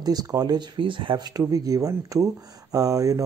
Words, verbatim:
This college fees has to be given to uh, you know